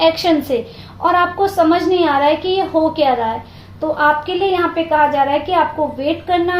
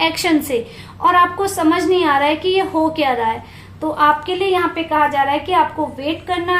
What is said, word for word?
action से और आपको समझ नहीं आ रहा है कि ये हो क्या रहा है, तो आपके लिए यहाँ पे कहा जा रहा है कि आपको वेट करना